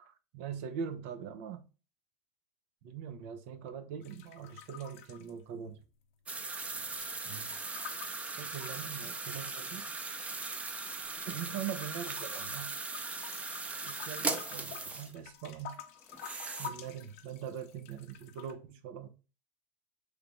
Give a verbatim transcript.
Ben seviyorum tabii ama bilmiyorum ya senin kadar değilim. Alıştırmadım kendimi o kadar. Çok kullandım ya. Kullanmadım. Ama bunlar güzel ama. Güzel. Bes falan. Dinlerim. Ben de ben dinlerim. Google okumuş falan.